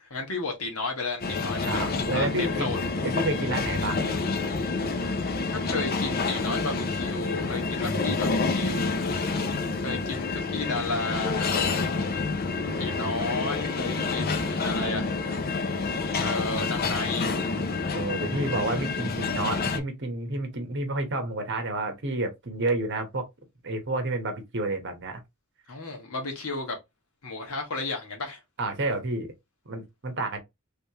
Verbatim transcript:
งั้นพี่โหวตตีน้อยไปแล้วตีน้อยชาแล้วเต็มโซนพี่ไปกินร้านไหนบ้างเคยกินตีน้อยบาร์บีคิวเคยกินแบบตีบาร์บีคิวเคยกินสุกี้ดาราตีน้อยเคยกินอะไรอ่ะเออดังไหนพี่บอกว่าไม่กินตีน้อยพี่ไม่กินพี่ไม่กินพี่ไม่ค่อยชอบหมูกระทะแต่ว่าพี่แบบกินเยอะอยู่นะพวกไอ้พวกที่เป็นบาร์บีคิวอะไรแบบเนี้ยอ๋อบาร์บีคิวกับหมูกระทะคนละอย่างกันป่ะอ่าใช่เหรอพี่มันมันต่างกัน